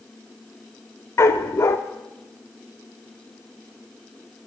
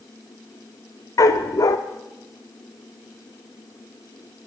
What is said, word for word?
(no speech)